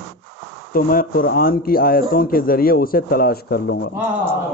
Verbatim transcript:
तो मैं कुरान की आयतों के ज़रिए उसे तलाश कर लूँगा।